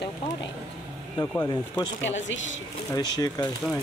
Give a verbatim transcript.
Deu quarenta. Deu quarenta. Depois porque pronto. Elas esticam. Ela estica também.